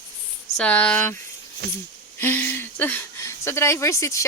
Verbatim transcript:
sa sa, sa driver's seat siya.